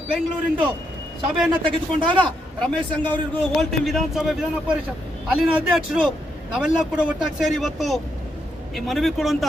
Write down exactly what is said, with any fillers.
ಬೆಂಗಳೂರಿಂದ ಸಭೆಯನ್ನು ತೆಗೆದುಕೊಂಡಾಗ ರಮೇಶ್ ಸಂಘ ಅವರಿಗೂ ಹೋಲ್ಟಿಮ್ ವಿಧಾನಸಭೆ ವಿಧಾನ ಪರಿಷತ್ ಅಲ್ಲಿನ ಅಧ್ಯಕ್ಷರು ನಾವೆಲ್ಲ ಕೂಡ ಒಟ್ಟಾಗಿ ಸೇರಿ ಇವತ್ತು ಈ ಮನವಿ ಕೊಡುವಂತ